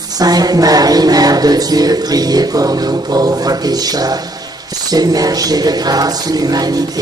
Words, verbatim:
Sainte Marie, Mère de Dieu, priez pour nous pauvres pécheurs, submergés de grâce l'humanité